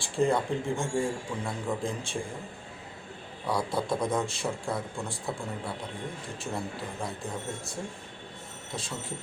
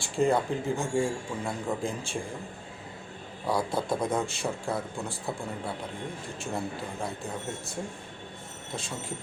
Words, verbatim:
আজকে আপিল বিভাগের পূর্ণাঙ্গ বেঞ্চে তত্ত্বাবধায়ক সরকার পুনঃস্থাপনের ব্যাপারে যে চূড়ান্ত রায় দেওয়া হয়েছে তার সংক্ষিপ্ত